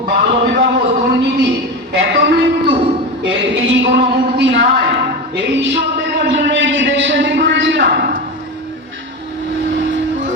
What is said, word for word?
বাল্যবিবাহ, দুর্নীতি, এত মৃত্যু, এর থেকে কি কোনো মুক্তি নাই? এইসব দেখার জন্য কি দেশ স্বাধীন করেছিলাম?